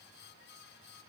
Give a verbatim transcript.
(no speech)